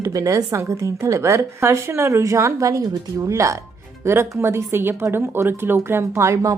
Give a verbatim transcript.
என சங்கத்தின் தலைவர் ஹர்ஷன ருஜான் வலியுறுத்தியுள்ளார். இறக்குமதி செய்யப்படும் ஒரு கிலோகிராம் பால்மா